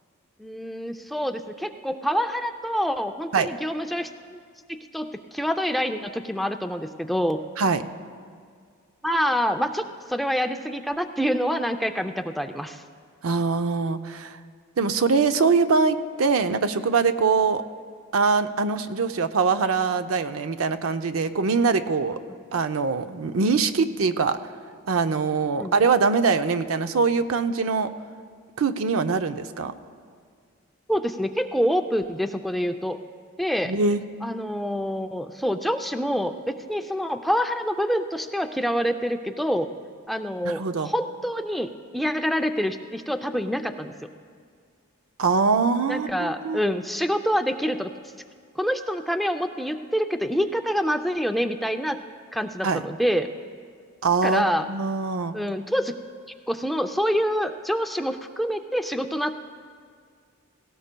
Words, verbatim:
うーん、そうですね。結構パワハラと、本当にはい。業務上指摘とって際どいラインの時もあると思うんですけど、はい。まあ、まあちょっとそれはやりすぎかなっていうのは何回か見たことあります。ああ。でもそれ、そういう場合って、なんか職場でこう、ああ、あの上司はパワハラだよね、みたいな感じで、こうみんなでこう、あの、認識っていうか、あの、あれうん。はダメだよね、みたいな、そういう感じの空気にはなるんですか？そうですね。結構オープンで、そこで言うと。で、あええ。のーそう、上司も別にそのパワハラの部分としては嫌われてるけど、あなるほのー本ど。当に嫌がられてる人は多分いなかったんですよ。なんあか、うん、仕事はできるとか、この人のためを思って言ってるけど、言い方がまずいよね、みたいな感じだあ、ったのはい。で、だかあら、うん、あ。当時結構その、そういう上司も含めて仕事な